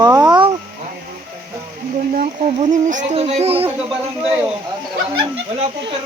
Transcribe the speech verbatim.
Oh! Ang ganda ang kubo ni Mister J. Taga-barangay, oh. Wala pong